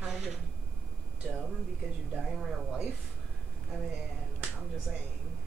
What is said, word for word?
kind of dumb because you die in real life. I mean, I'm just saying.